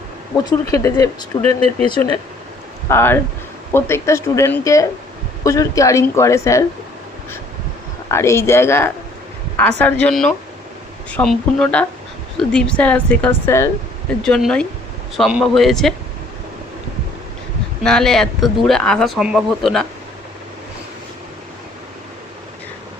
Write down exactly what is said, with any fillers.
প্রচুর খেটেছে স্টুডেন্টদের পেছনে, আর প্রত্যেকটা স্টুডেন্টকে প্রচুর কেয়ারিং করে স্যার। আর এই জায়গা আসার জন্য সম্পূর্ণটা শুধু দীপ স্যার আর শেখর স্যারের জন্যই সম্ভব হয়েছে, নাহলে এত দূরে আসা সম্ভব হতো না।